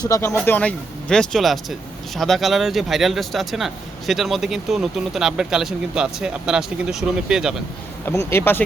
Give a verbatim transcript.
টাকার মধ্যে অনেক ড্রেস চলে আসছে। সাদা কালারের যে ভাইরাল ড্রেসটা আছে না, সেটার মধ্যে কিন্তু নতুন নতুন আপডেট কালেকশন কিন্তু আছে, আপনারা আসলে কিন্তু শোরুমে পেয়ে যাবেন। এবং এই পাশে